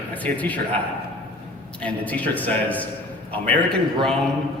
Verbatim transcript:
I see a t-shirt hat, and the t-shirt says, American grown,